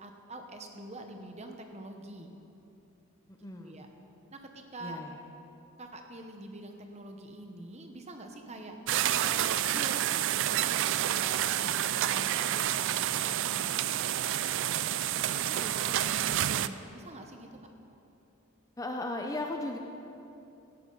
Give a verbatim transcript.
Atau S dua di bidang teknologi, gitu ya. Mhm. Nah ketika Iya iya. Kakak pilih di bidang teknologi ini, bisa nggak sih kayak mirip gitu dengan kayak jurusan informatika atau jurusan manajemen, bisa nggak sih gitu, Kak? Heeh heeh, iya aku juga